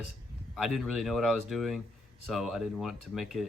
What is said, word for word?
I didn't really know what I was doing, so I didn't want to make it